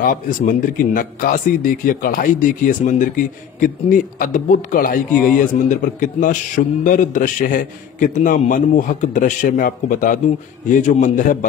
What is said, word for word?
आप इस मंदिर की नक्काशी देखिए, कढ़ाई देखिए, इस मंदिर की कितनी अद्भुत कढ़ाई की गई है। इस मंदिर पर कितना सुंदर दृश्य है, कितना मनमोहक दृश्य। मैं आपको बता दूं, ये जो मंदिर है